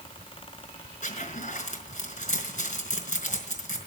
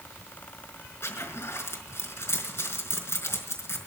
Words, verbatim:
(no speech)